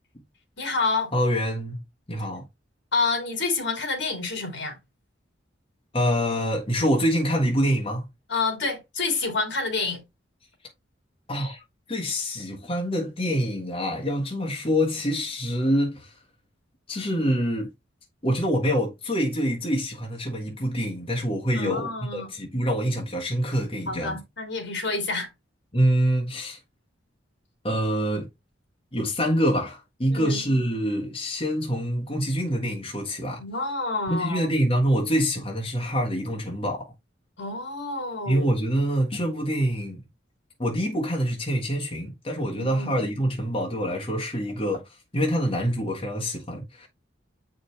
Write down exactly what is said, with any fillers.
你好，Hello，袁，你好。呃，你最喜欢看的电影是什么呀？呃，你说我最近看的一部电影吗？呃，对，最喜欢看的电影。啊，最喜欢的电影啊，要这么说，其实就是我觉得我没有最最最喜欢的这么一部电影，但是我会有那么哦，几部让我印象比较深刻的电影，好的，这样子。那你也可以说一下。嗯，呃，有三个吧，一个嗯，是先从宫崎骏的电影说起吧。宫崎骏的哦，电影当中，我最喜欢的是《哈尔的移动城堡》。因为哦，我觉得这部电影，我第一部看的是《千与千寻》，但是我觉得哈尔的移动城堡对我来说是一个，因为他的男主我非常喜欢，